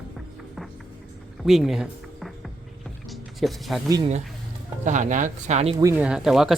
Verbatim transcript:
วิ่งเลยฮะเสียบสายชาร์จวิ่งนะสถานะช้านี่วิ่งนะฮะแต่ว่ากระ